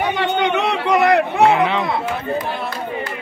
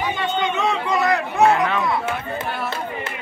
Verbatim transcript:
Meu nome?